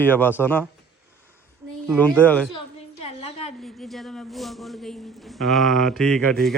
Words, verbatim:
ਆ ਬਸ ਹਨਾ ਲੁੰਦੇ ਵਾਲੇ ਸ਼ਾਪਿੰਗ ਪਹਿਲਾਂ ਕਰ ਲਈ ਸੀ ਜਦੋਂ ਮੈਂ ਬੂਆ ਕੋਲ ਗਈ ਸੀ। ਹਾਂ ਠੀਕ ਆ ਠੀਕ ਆ।